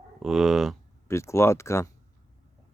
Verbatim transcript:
підкладка.